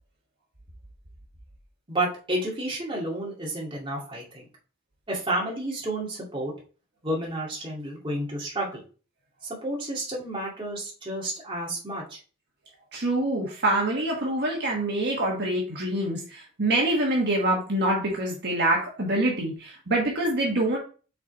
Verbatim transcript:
But education alone isn't enough, I think. If families don't support, women are still going to struggle. Support system matters just as much. True, family approval can make or break dreams. Many women give up not because they lack ability, but because they don't